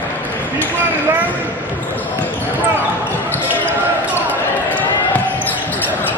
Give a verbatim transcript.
Keep running, Larry.